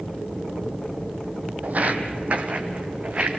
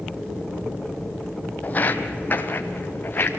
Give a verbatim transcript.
(no speech)